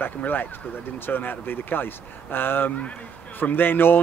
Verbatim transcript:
back and relax, but that didn't turn out to be the case. Um, from then on,